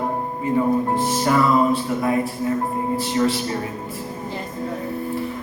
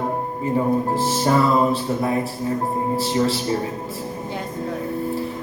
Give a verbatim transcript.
you know, the sounds, the lights, and everything. It's your Spirit. Yes, Lord.